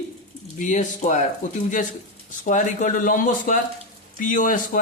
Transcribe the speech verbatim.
B A square, অতিভুজ square equal to লম্ব square, P ও square.